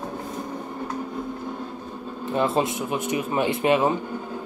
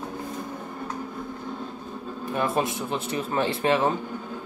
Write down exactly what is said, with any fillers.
Ja, gewoon, gewoon stuur maar iets meer om.